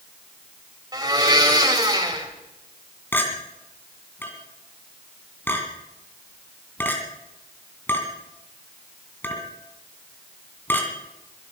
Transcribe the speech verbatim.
(no speech)